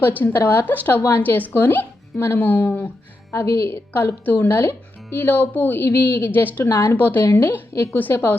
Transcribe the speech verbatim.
వచ్చిన తర్వాత stove on చేసుకొని మనము అవి కలుపుతూ ఉండాలి. ఈలోపు ఇవి జస్ట్ నానిపోతాయండి, ఎక్కువసేపు అవసరం